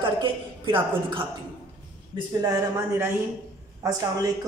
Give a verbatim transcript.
करके फिर आपको दिखाती हूँ। बिस्मिल्लाहिर्रहमानिर्रहीम, अस्सलाम वालेकुम।